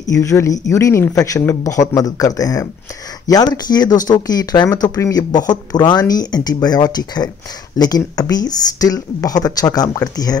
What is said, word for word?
Usually urine infection में बहुत मदद करते हैं। याद रखिए दोस्तों कि ट्राइमेथोप्रिम ये बहुत पुरानी एंटीबायोटिक है, लेकिन अभी स्टिल बहुत अच्छा काम करती है।